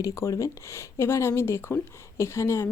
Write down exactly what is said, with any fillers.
তৈরি করবেন। এবার আমি দেখুন এখানে আমি